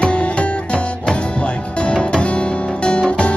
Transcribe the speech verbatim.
(no speech)